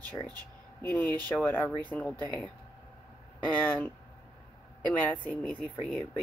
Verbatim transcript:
church. You need to show it every single day. And it may not seem easy for you, but